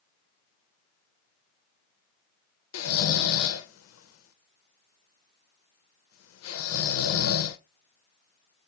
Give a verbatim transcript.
(no speech)